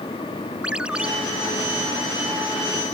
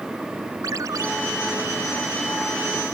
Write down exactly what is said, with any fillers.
(no speech)